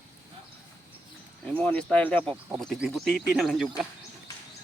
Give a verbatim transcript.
Ay mo ni style dia, pabutiti-butiti na lang juga.